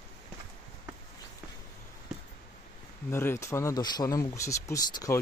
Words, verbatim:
Neretva došla, ne mogu se spustiti kao